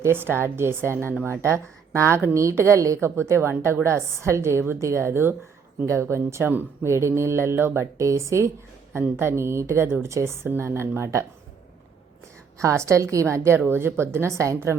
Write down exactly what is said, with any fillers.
అయితే స్టార్ట్ చేశాను అనమాట. నాకు నీట్గా లేకపోతే వంట కూడా అస్సలు చేయబుద్ధి కాదు. ఇంకా కొంచెం వేడి నీళ్ళల్లో బట్టేసి అంతా నీట్గా తుడిచేస్తున్నాను అనమాట. హాస్టల్కి ఈ మధ్య రోజు పొద్దున సాయంత్రం